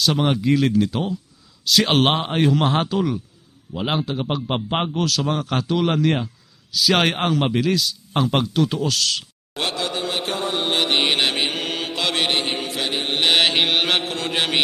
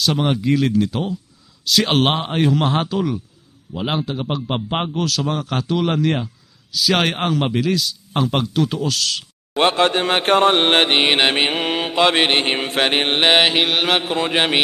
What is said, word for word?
sa mga gilid nito. Si Allah ay humahatol. Walang tagapagpabago sa mga kahatulan niya. Siya ay ang mabilis ang pagtutuos. وَقَدْ مَكَرَ الَّذِينَ مِنْ قَبْلِهِمْ فَلِلَّهِ الْمَكْرُ جَمِيعًا